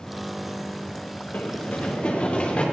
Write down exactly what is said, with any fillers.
(no speech)